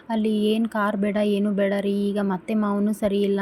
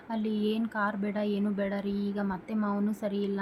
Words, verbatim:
ಅಲ್ಲಿ ಏನು ಕಾರ್ ಬೇಡ ಏನು ಬೇಡ ರೀ, ಈಗ ಮತ್ತೆ ಮಾವನು ಸರಿ ಇಲ್ಲ